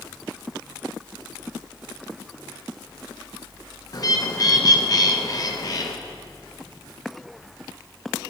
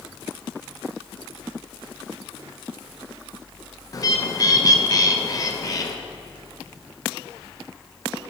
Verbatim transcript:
(no speech)